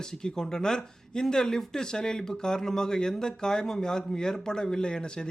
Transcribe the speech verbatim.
சிக்கிக் கொண்டனர். இந்த லிப்ட் செயலிழப்பு காரணமாக எந்த காயமும் யாருக்கும் ஏற்படவில்லை என செய்தி